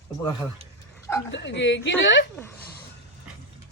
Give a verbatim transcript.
Gini?